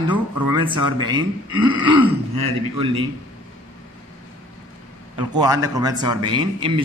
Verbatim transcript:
عنده أربعمية تسعة وأربعين هذه بيقول لي القوة عندك أربعمية تسعة وأربعين ام